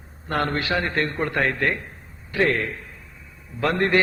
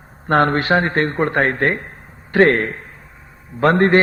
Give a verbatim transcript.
ನಾನು ವಿಶ್ರಾಂತಿ ತೆಗೆದುಕೊಳ್ತಾ ಇದ್ದೆ. ಬಂದಿದೆ